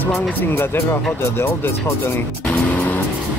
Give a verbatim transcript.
This one is Inglaterra Hotel, the oldest hotel in